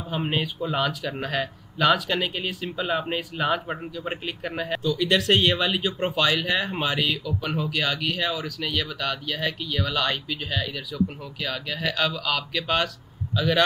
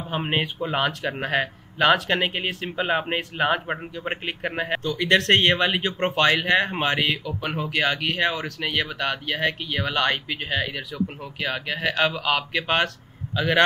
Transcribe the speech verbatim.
हमने इसको लॉन्च करना है। लॉन्च करने के लिए सिंपल आपने इस लॉन्च बटन के ऊपर क्लिक करना है। तो इधर से ये वाली जो प्रोफाइल है हमारी ओपन होके आ गई है और इसने ये बता दिया है कि ये वाला आईपी जो है इधर से ओपन होके आ गया है। अब आपके पास अगर